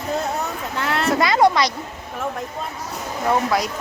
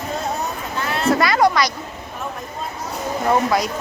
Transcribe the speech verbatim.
Start luôn mày. Lô bảy